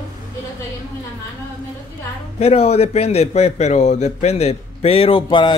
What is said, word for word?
Y lo traíamos en la mano, me lo tiraron. Pero depende, pues, pero depende. Pero para